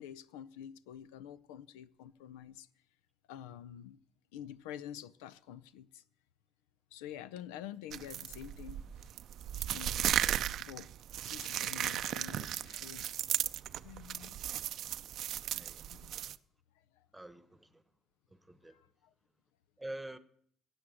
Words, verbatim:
there is conflict, but you cannot come to a compromise um, in the presence of that conflict. So yeah, I don't I don't think they're the same thing. But I, oh, okay, no problem. Um,